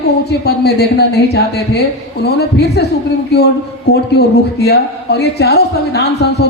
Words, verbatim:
ऊंचे पद में देखना नहीं चाहते थे, उन्होंने फिर से सुप्रीम कोर्ट की ओर रुख किया और ये चारों संविधान संशोधन